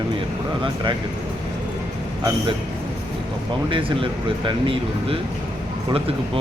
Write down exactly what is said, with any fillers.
ஏற்படும், அதான் கிராக் ஏற்படும். அந்த ஃபவுண்டேஷனில் இருக்கக்கூடிய தண்ணீர் வந்து குளத்துக்கு போ